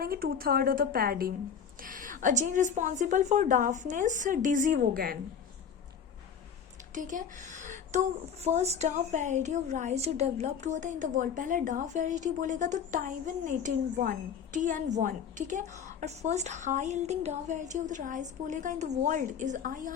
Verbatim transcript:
To third of the padding. A gene responsible for deafness, dizzy Vaughan. ठीक है, तो first Daph variety of rice जो developed हुआ था इन द वर्ल्ड, पहला डाफ वैरायटी बोलेगा तो Taiwan eighteen one T N one, ठीक है, और first high yielding Daph variety of the rice बोलेगा in the world is I